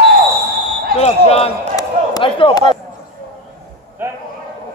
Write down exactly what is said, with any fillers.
Good up, John. Nice throw, perfect.